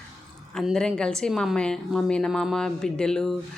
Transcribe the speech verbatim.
అందరం కలిసి మా మే మా మేనమామ బిడ్డలు